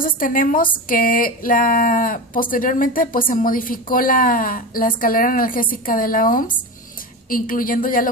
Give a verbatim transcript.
Entonces tenemos que la posteriormente pues se modificó la, la escalera analgésica de la O M S, incluyendo ya lo